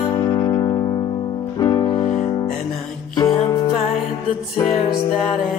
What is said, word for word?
And I can't fight the tears that